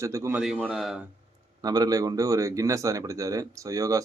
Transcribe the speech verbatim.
லட்சத்துக்கும் அதிகமான நபர்களை கொண்டு ஒரு கின்னஸ் சாதனை படைத்தார். ஸோ யோகா